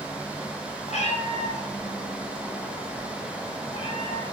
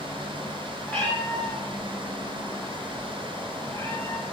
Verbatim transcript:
(no speech)